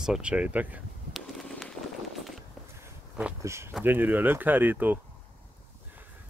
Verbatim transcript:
Szeljtek. Ott is gyönyörű a lökhárító.